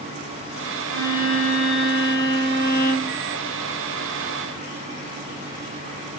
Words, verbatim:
(no speech)